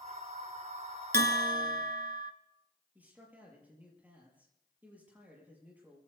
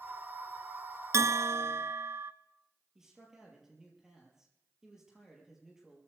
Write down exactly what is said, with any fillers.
He struck out into new paths. He was tired of his neutral